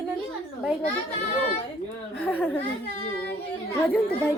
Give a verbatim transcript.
bike bike